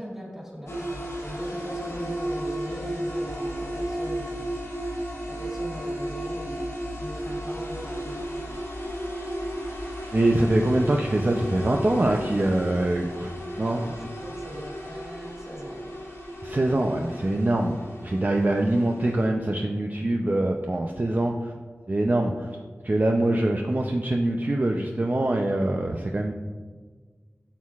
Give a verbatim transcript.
cambiar personal. Et ça fait combien de temps qu'il fait ça? Ça fait vingt ans là qui euh... non seize ans, ouais, c'est énorme. Il arrive à alimenter quand même sa chaîne YouTube euh, pendant seize ans, c'est énorme. Parce que là, moi, je, je commence une chaîne YouTube justement et euh, c'est quand même